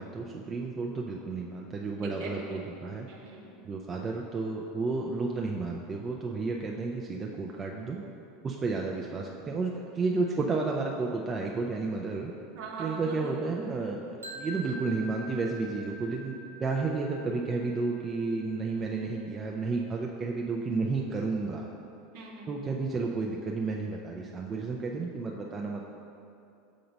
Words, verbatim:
तो supreme court तो बिल्कुल नहीं मानता, जो बड़ा वाला कोर्ट होता है, जो फादर तो वो लोग तो नहीं मानते, वो तो भैया कहते हैं कि सीधा कोर्ट काट दो, उस पे ज़्यादा विश्वास करते हैं और ये जो छोटा वाला हमारा कोर्ट होता है, हाई कोर्ट यानी मदर, तो हाँ, इनका क्या हाँ। होता है ना, ये तो बिल्कुल नहीं मानती वैसे भी चीज़ों को, लेकिन क्या है कि अगर कभी कह भी दो कि नहीं मैंने नहीं किया है, नहीं अगर कह भी दो कि नहीं करूँगा, हुँ, हुँ। तो कहती है चलो कोई दिक्कत नहीं, मैं नहीं बता रही शाम को, जैसे हम कहते हैं ना कि मत बताना मत